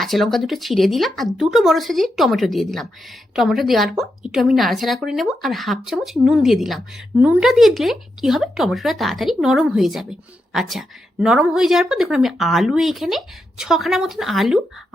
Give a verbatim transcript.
কাঁচা লঙ্কা দুটো চিড়ে দিলাম আর দুটো বড় সাইজের টমেটো দিয়ে দিলাম। টমেটো দেওয়ার পর একটু আমি নাড়াচাড়া করে নেব আর হাফ চামচ নুন দিয়ে দিলাম। নুনটা দিয়ে দিলে কি হবে, টমেটোটা তাড়াতাড়ি নরম হয়ে যাবে। আচ্ছা, নরম হয়ে যাওয়ার পর দেখুন আমি আলু, এখানে ছখানা মতন আলু